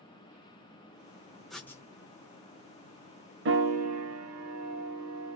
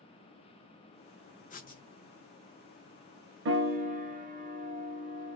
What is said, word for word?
(no speech)